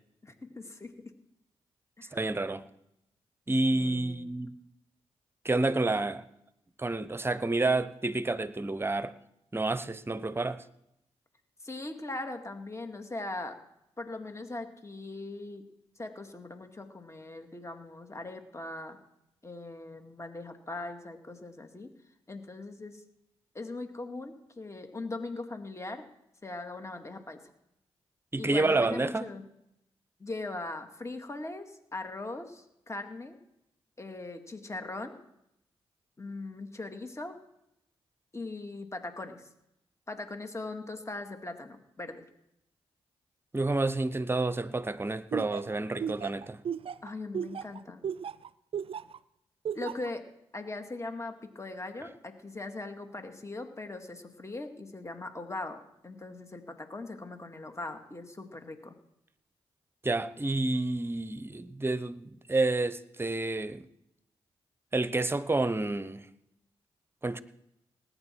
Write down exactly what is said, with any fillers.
Sí. Está bien raro. ¿Y qué onda con la, con, o sea, comida típica de tu lugar? ¿No haces, no preparas? Sí, claro, también, o sea, por lo menos aquí se acostumbra mucho a comer, digamos, arepa, en bandeja paisa y cosas así. Entonces es, es muy común que un domingo familiar se haga una bandeja paisa. ¿Y qué Igual lleva la depende mucho. bandeja? Lleva frijoles, arroz, carne, eh, chicharrón, mm, chorizo y patacones. Patacones son tostadas de plátano verde. Yo jamás he intentado hacer patacones, pero se ven ricos, la neta. Ay, a mí me encanta. Lo que allá se llama pico de gallo, aquí se hace algo parecido, pero se sofríe y se llama hogado. Entonces el patacón se come con el hogado y es súper rico. Ya, y de, este, el queso con, con